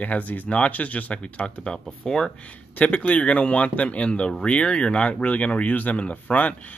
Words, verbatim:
It has these notches just like we talked about before. Typically you're going to want them in the rear. You're not really going to use them in the front.